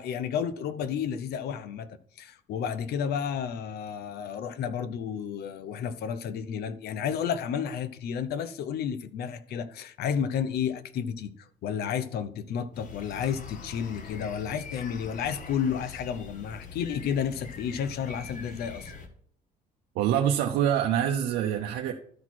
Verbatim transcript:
يعني جولة أوروبا دي لذيذة قوي عامة. وبعد كده بقى رحنا برضو واحنا في فرنسا ديزني لاند. يعني عايز اقول لك عملنا حاجات كتير، انت بس قول لي اللي في دماغك كده. عايز مكان ايه اكتيفيتي، ولا عايز تن- تتنطط، ولا عايز تتشيل كده، ولا عايز تعمل ايه، ولا عايز كله، عايز حاجة مجمعة؟ احكي لي كده نفسك في ايه، شايف شهر العسل ده ازاي اصلا؟ والله بص يا اخويا، انا عايز يعني حاجه